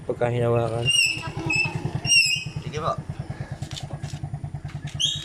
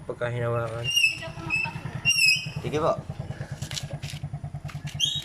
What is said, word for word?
pagkahinawakan. Sige po.